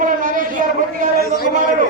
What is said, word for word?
నాగేష్ గారు పూర్తి గారు కుమారుడు